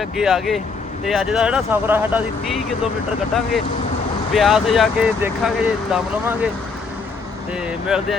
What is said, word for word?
ਅੱਗੇ ਆ ਗਏ ਤੇ ਅੱਜ ਦਾ ਜਿਹੜਾ ਸਫ਼ਰ ਆ ਸਾਡਾ ਅਸੀਂ ਤੀਹ ਕਿਲੋਮੀਟਰ ਕੱਢਾਂਗੇ। ਬਿਆਸ ਜਾ ਕੇ ਦੇਖਾਂਗੇ, ਦਮ ਲਵਾਂਗੇ ਤੇ ਮਿਲਦੇ